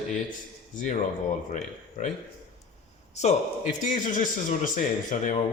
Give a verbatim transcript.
it's zero volt rail, right? So if these resistors were the same, so they were